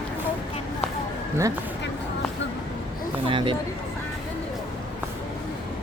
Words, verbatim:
nè đây nè thì